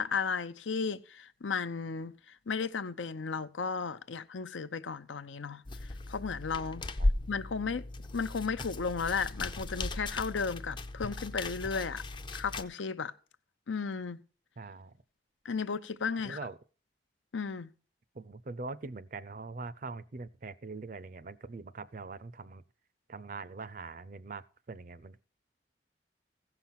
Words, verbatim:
อะไรที่มันไม่ได้จำเป็น เราก็อย่าเพิ่งซื้อไปก่อนตอนนี้เนาะ เพราะเหมือนเรา มันคงไม่ มันคงไม่ถูกลงแล้วแหละ มันคงจะมีแค่เท่าเดิมกับเพิ่มขึ้นไปเรื่อย ๆ อะ ค่าครองชีพอะ อืม ใช่ อันนี้โบ๊ทคิดว่าไงคแล้วแบะ? บ อืม ผมส่วนตัวก็คิดเหมือนกันเนาะ เพราะว่าค่าครองชีพมันแพงขึ้นเรื่อย ๆ อะไรเงี้ย มันก็บีบบังคับให้เราว่าต้องทำ ทำงานหรือว่าหาเงินมากขึ้น อะไรเงี้ย มัน